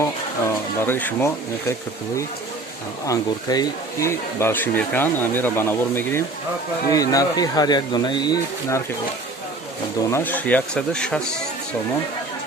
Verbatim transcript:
برای شما میخوای کرتوی انگورکایی ای بالشمیرکان امیر بناور میگیریم. این نرخی هر یک دونه ای نرخ دونش صد و شصت سومن